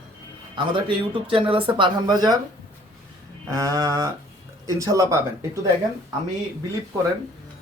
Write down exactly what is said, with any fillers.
আমাদের একটা YouTube channel আছে পাঠান বাজার, ইনশাল্লাহ পাবেন। একটু দেখেন, আমি বিলিভ করেন